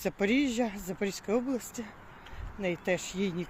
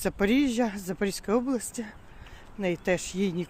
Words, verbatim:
Запоріжжя, Запорізької області. В неї теж є